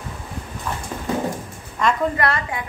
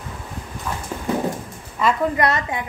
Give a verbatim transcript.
এখন রাত